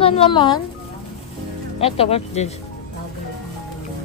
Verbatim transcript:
Ano naman? Ito, what's this?